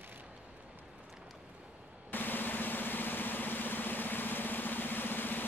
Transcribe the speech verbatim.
(no speech)